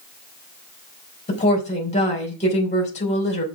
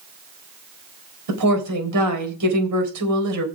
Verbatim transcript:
The poor thing died, giving birth to a litter